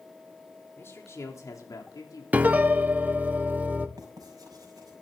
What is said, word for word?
Mister Shields has about fifty...